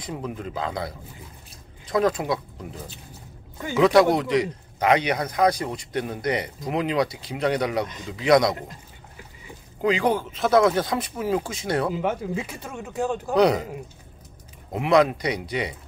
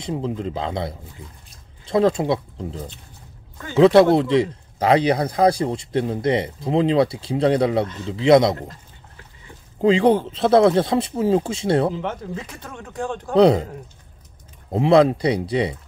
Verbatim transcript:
하시는 분들이 많아요. 처녀총각 분들. 그래, 그렇다고 이제 건... 나이 한 사십, 오십 됐는데 부모님한테 김장해달라고 해도 미안하고. 그럼 이거 사다가 그냥 삼십 분이면 끝이네요. 음, 맞아. 밀키트로 이렇게 해가지고. 네. 엄마한테 이제